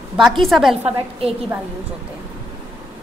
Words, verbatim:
बाकी सब अल्फ़ाबेट एक ही बार यूज होते हैं।